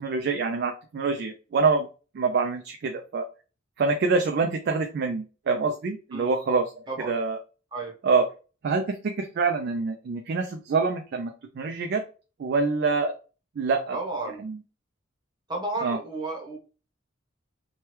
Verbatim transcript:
التكنولوجيا يعني مع التكنولوجيا، وأنا ما ما باعملش كده، ف فأنا كده شغلانتي اتاخدت منّي، فاهم قصدي؟ اللي إمم، هو خلاص أنا طبعًا، كده أيوه. آه، فهل تفتكر فعلًا إن إن في ناس اتظلمت لمّا التكنولوجيا جات والّا لأ؟ طبعًا، يعني طبعًا آه. و و